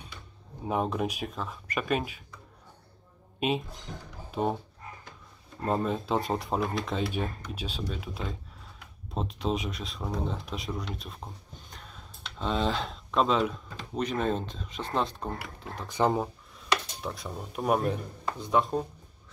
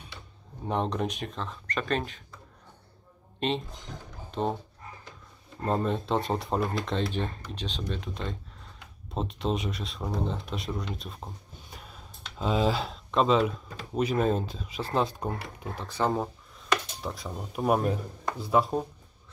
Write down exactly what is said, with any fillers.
na ogranicznikach przepięć i tu mamy to, co od falownika idzie, idzie sobie tutaj pod to, że już jest chronione też różnicówką. E, kabel uziemiający szesnastką, tu tak samo, tu tak samo. Tu mamy z dachu